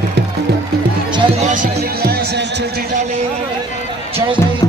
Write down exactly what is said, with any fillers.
Chaudhary